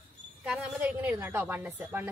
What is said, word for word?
കാരണം നമ്മൾ ഇങ്ങനെ ഇടുന്ന കേട്ടോ വണ്ണസ് വണ്ണസ്